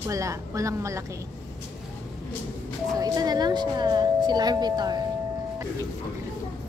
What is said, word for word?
wala, walang malaki. So ito na lang siya, si Larvitar.